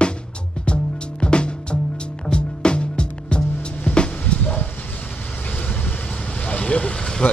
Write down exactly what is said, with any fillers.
Valeu.